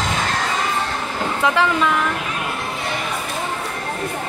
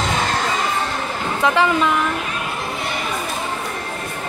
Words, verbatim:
找到了吗？